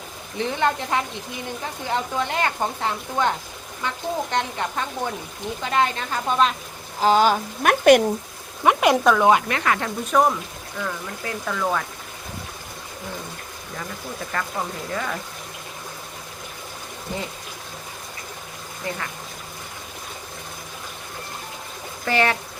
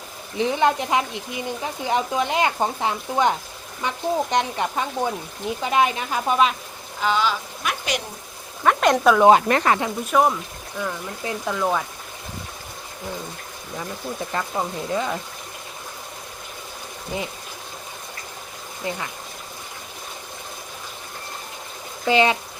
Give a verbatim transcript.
หรือเราจะทำอีกทีนึงก็คือเอาตัวแรกของสามตัวมาคู่กันกับข้างบนนี้ก็ได้นะคะเพราะว่าเออมันเป็นมันเป็นตลอดไหมคะท่านผู้ชมอ่ามันเป็นตลอดอืมเดี๋ยวแม่ครูจะกลับกล่องให้เด้อนี่นี่ค่ะแปด